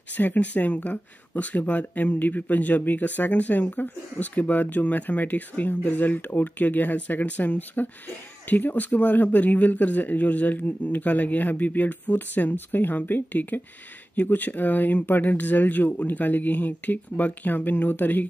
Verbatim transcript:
Second same का, उसके बाद एमडीपी पंजाबी का सेकंड सेम का, उसके बाद जो मैथमेटिक्स का यहाँ पे रिजल्ट आउट किया गया है सेकंड सेम्स का, ठीक है। उसके बाद यहाँ पे रिवेल का जो रिजल्ट निकाला गया है बीपीएड फोर्थ सेम्स का यहाँ पे, ठीक है। ये कुछ इंपॉर्टेंट रिजल्ट जो निकाले गए हैं, ठीक। बाकी यहाँ पे नौ तारीख